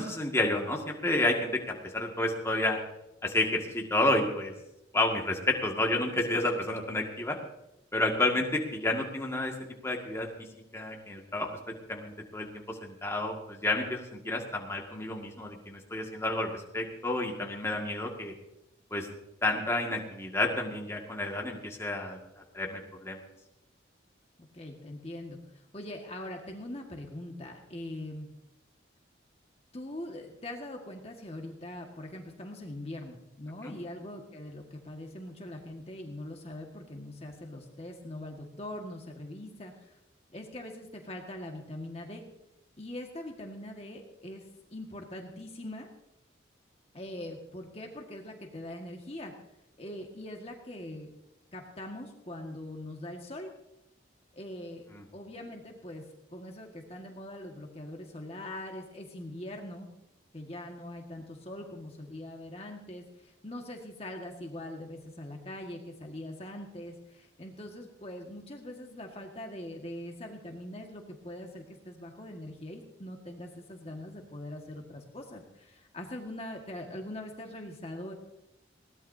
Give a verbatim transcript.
Eso sentía yo, ¿no? Siempre hay gente que a pesar de todo eso todavía hacía ejercicio y todo, y pues, guau, mis respetos, ¿no? Yo nunca he sido esa persona tan activa, pero actualmente que ya no tengo nada de este tipo de actividad física, que el trabajo es prácticamente todo el tiempo sentado, pues ya me empiezo a sentir hasta mal conmigo mismo de que no estoy haciendo algo al respecto y también me da miedo que pues tanta inactividad también ya con la edad empiece a, a traerme problemas. Ok, te entiendo. Oye, ahora tengo una pregunta. Eh, ¿tú te has dado cuenta si ahorita, por ejemplo, estamos en invierno, ¿no? Ujú. Y algo que de lo que padece mucho la gente y no lo sabe porque no se hace los test, no va al doctor, no se revisa, es que a veces te falta la vitamina D. Y esta vitamina D es importantísima. Eh, ¿por qué? Porque es la que te da energía eh, y es la que captamos cuando nos da el sol. Eh, Mm. Obviamente, pues con eso de que están de moda los bloqueadores solares, es invierno, que ya no hay tanto sol como solía haber antes. No sé si salgas igual de veces a la calle que salías antes. Entonces, pues muchas veces la falta de, de esa vitamina es lo que puede hacer que estés bajo de energía y no tengas esas ganas de poder hacer otras cosas. ¿Has alguna, te- alguna vez te has revisado